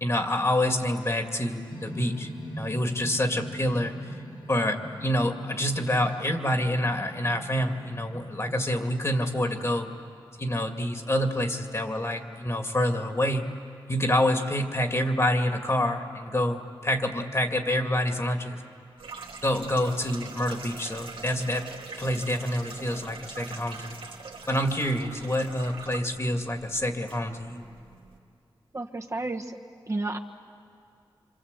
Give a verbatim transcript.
You know, I always think back to the beach. You know, it was just such a pillar for, you know, just about everybody in our in our family. You know, w- like I said, when we couldn't afford to go, you know, these other places that were like, you know, further away, you could always pick pack everybody in a car and go pack up pack up everybody's lunches. Go go to Myrtle Beach. So that's that place definitely feels like a second home to me. But I'm curious, what uh, place feels like a second home to you? Well, for starters, you know,